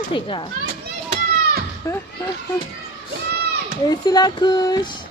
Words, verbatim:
Tekrar. Esila kuş.